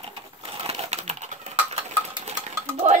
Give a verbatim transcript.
बोल